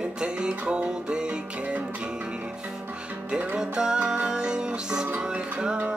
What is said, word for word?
and take all they can give. There are times my heart